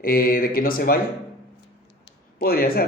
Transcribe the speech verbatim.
eh, de que no se vaya. Podría ser.